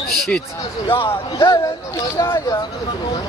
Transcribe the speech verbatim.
Shit. Ja, ja, ja.